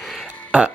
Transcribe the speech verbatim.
Uh,